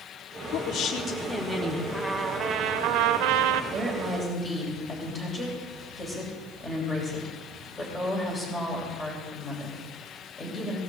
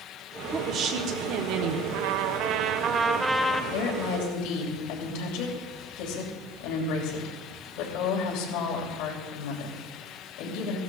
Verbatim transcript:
What was she to him, anyway? There it lies indeed. I can touch it, kiss it, and embrace it. But oh, how small a part of mother. And even